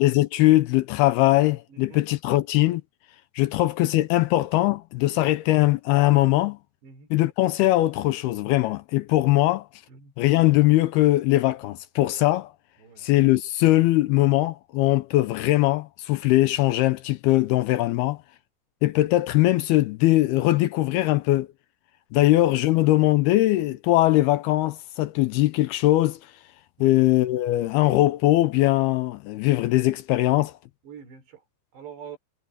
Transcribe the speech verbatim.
Les études, le travail, les petites routines. Je trouve que c'est important de s'arrêter un- à un moment Mhm. et de penser à autre chose, vraiment. Et pour moi, Mhm. rien de mieux que les vacances. Pour ça, Ouais. c'est le seul moment où on peut vraiment souffler, changer un petit peu d'environnement et peut-être même se dé- redécouvrir un peu. D'ailleurs, je me demandais, toi, les vacances, ça te dit quelque chose, euh, un repos, ou bien vivre des expériences? Oui, bien sûr. Alors, euh,